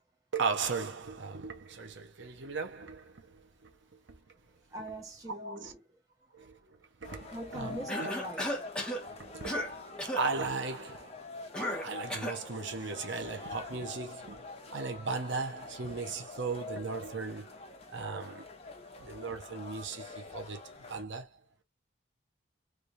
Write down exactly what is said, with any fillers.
Oh, sorry. Um, sorry, sorry. Can you hear me now? I asked you what kind of music you like. I like I like the most commercial music. I like pop music. I like banda here in Mexico. The northern um, the northern music we call it banda.